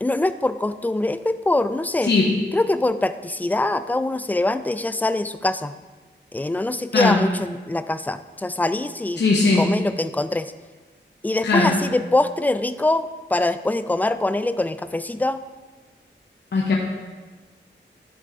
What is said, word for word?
no, no es por costumbre, es, es por, no sé, creo Sí, que por practicidad, acá uno se levanta y ya sale de su casa. Eh, no, no se queda mucho claro. en la casa. Ya salís y Sí, comés lo que sí, encontrés. Y después así de claro. postre rico, para después de comer, ponele con el cafecito. Ay, qué,